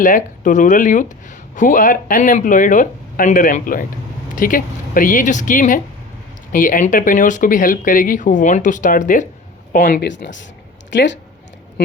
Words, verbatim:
lakh to rural youth who are unemployed or underemployed। ठीक है, और ये जो स्कीम है ये एंटरप्रेन्योर्स को भी हेल्प करेगी who want to start their own business. Clear?